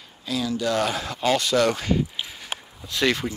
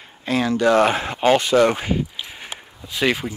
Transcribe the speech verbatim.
And uh, also, let's see if we can